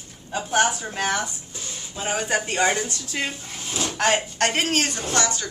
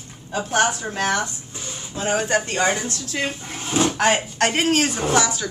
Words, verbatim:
a plaster mask when I was at the Art Institute. I, I didn't use the plaster